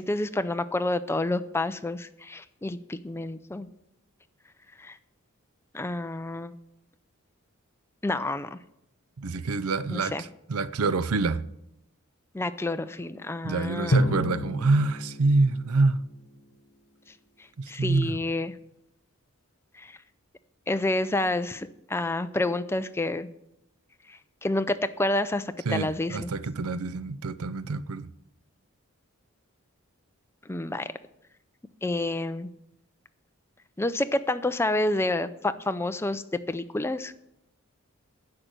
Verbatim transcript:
tesis, pero no me acuerdo de todos los pasos. El pigmento. Ah, no, no, Dice que es la, no la, sé. la clorofila. La clorofila. Jair no se Ah, acuerda como, ah, sí, ¿verdad? Esto era. sí, es de esas ah, preguntas que, que nunca te acuerdas hasta que te Sí, las dicen. hasta que te la dicen, totalmente de acuerdo. Mm, Vaya. Eh, no sé qué tanto sabes de fa- famosos de películas.